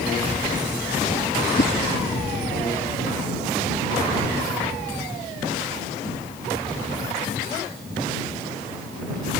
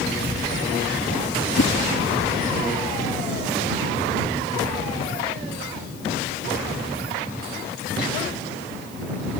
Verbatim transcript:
(no speech)